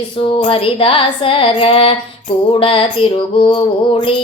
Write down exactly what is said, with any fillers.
ಹರಿದಾಸರ ಕೂಡ ತಿರುಗುವೋಳಿ